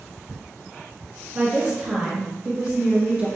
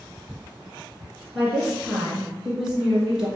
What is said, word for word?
By this time it was nearly dark.